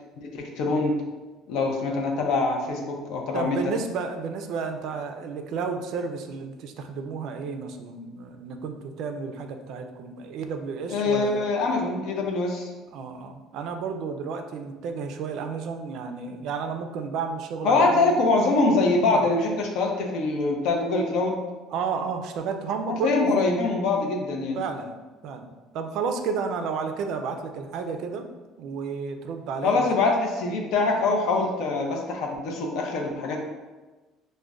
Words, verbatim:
ديتكترون لو سمعت انا تبع فيسبوك او تبع طب ميتا. بالنسبه بالنسبه انت الكلاود سيرفيس اللي بتستخدموها ايه مثلا ان كنتوا تعملوا الحاجه بتاعتكم اي دبليو اس ولا امازون اي دبليو اس؟ اه انا برضو دلوقتي متجه شويه لامازون يعني يعني انا ممكن بعمل شغل هو هتلاقوا معظمهم زي بعض. مش انت اشتغلت في بتاع جوجل كلاود؟ اه اه اشتغلت هم هتلاقيهم قريبين من بعض جدا يعني. فعلا فعلا. طب خلاص كده انا لو على كده ابعت لك الحاجه كده وترد عليا. خلاص ابعت لي السي في بتاعك او حاول بس تحدثه باخر الحاجات